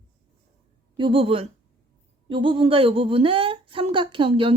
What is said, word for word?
요 부분, 요 부분과 요 부분은 삼각형, 연